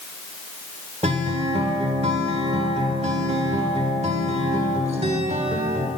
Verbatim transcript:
(no speech)